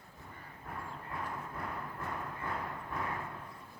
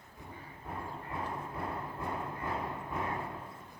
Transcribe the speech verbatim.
(no speech)